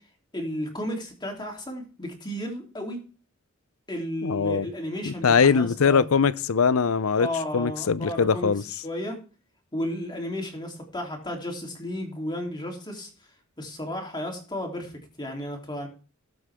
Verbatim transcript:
الكوميكس بتاعتها احسن بكتير قوي. ال- اه، انت الانيميشن بتاعها عيل بتقرا اسطى. كوميكس بقى؟ انا ما قريتش كوميكس اه، قبل بقرا كده كوميكس خالص. شويه. والانيميشن يا اسطى بتاعها بتاع جاستس ليج ويانج جاستس، الصراحه يا اسطى بيرفكت يعني. انا